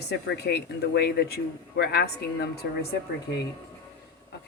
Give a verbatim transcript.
reciprocate in the way that you were asking them to reciprocate.